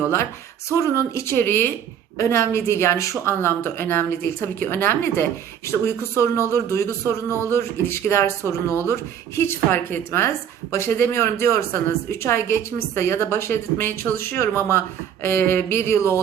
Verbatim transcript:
Sorunun içeriği önemli değil, yani şu anlamda önemli değil, tabii ki önemli de işte uyku sorunu olur, duygu sorunu olur, ilişkiler sorunu olur, hiç fark etmez. Baş edemiyorum diyorsanız, üç ay geçmişse ya da baş etmeye çalışıyorum ama e, bir yıl oldu